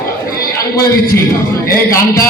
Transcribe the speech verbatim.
আমি বলে দিচ্ছি এই গানটা